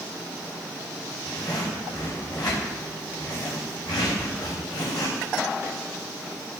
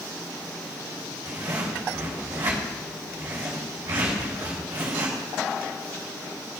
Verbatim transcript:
(no speech)